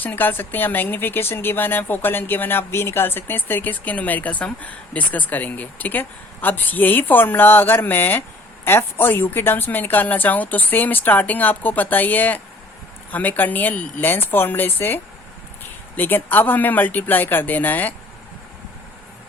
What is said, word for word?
निकाल सकते हैं, या मैग्निफिकेशन गिवन है, फोकल लेंथ गिवन है, आप वी निकाल सकते हैं। इस तरीके के न्यूमेरिकल्स हम डिस्कस करेंगे, ठीक है। अब यही फॉर्मूला अगर मैं एफ और यू के टर्म्स में निकालना चाहूँ तो सेम स्टार्टिंग आपको पता ही है हमें करनी है लेंस फॉर्मूले से, लेकिन अब हमें मल्टीप्लाई कर देना है